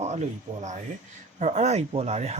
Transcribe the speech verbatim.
အဲ့လိုကြီးပေါ်လာတယ်အဲ့တော့အဲ့ဒါကြီးပေါ်လာတဲ့ဟာ